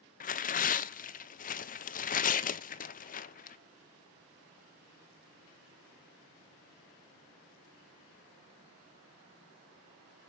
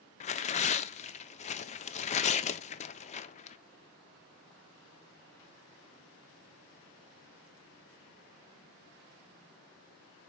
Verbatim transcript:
(no speech)